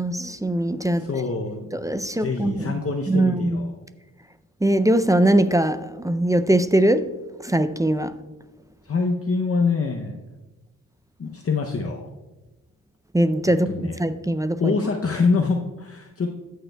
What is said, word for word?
楽しみ。じゃあ、どうしようかな。うん。えー、りょうさんは何か予定してる最近は？最近はね、してますよ。えーじゃあど、えっとね、最近はどこに？大阪のちょっ